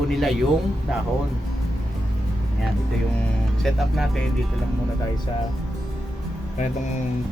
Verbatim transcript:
nila yung dahon. Ayan, ito yung setup natin. Dito lang muna tayo sa ganitong